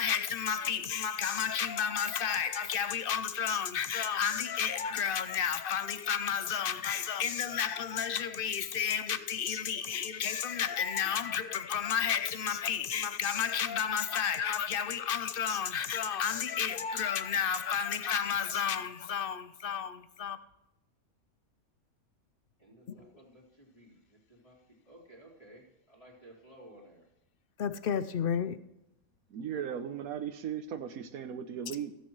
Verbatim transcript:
Head to my feet, got my king by my side. Yeah, we on the throne. I'm the it girl now, finally found my zone. In the lap of luxury, sitting with the elite. Came from nothing, now I'm dripping from my head to my feet. Got my king by my side. Yeah, we on the throne. I'm the it girl now, finally found my zone. Zone, zone, zone. Okay, okay. I like that flow on there. That's catchy, right? You hear that Illuminati shit? She's talking about she's standing with the elite.